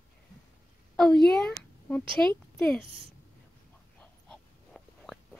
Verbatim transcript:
Oh yeah? Well, take this.